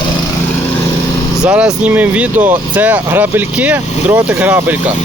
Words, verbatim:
Зараз знімемо відео. Це грабельки, дротик грабелька.